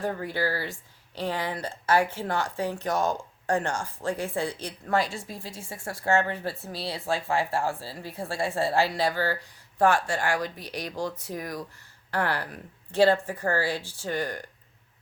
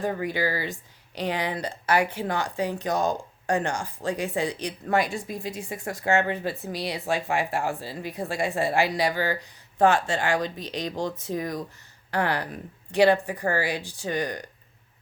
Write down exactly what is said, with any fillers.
other readers, and I cannot thank y'all enough. Like I said, it might just be fifty-six subscribers, but to me it's like five thousand, because like I said, I never thought that I would be able to um, get up the courage to